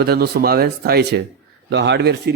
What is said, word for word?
બધાનો સમાવેશ થાય છે. તો હાર્ડવેર